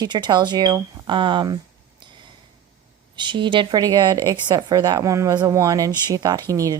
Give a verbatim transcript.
teacher tells you. Um, she did pretty good, except for that one was a one, and she thought he needed